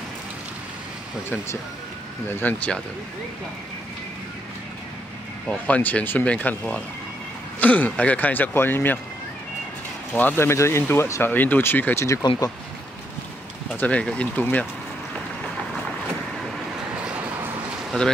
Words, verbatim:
好像假，很像假的。哦，换钱顺便看花了，还可以看一下观音庙。哇，对面就是印度小印度区，可以进去逛逛。啊，这边有个印度庙。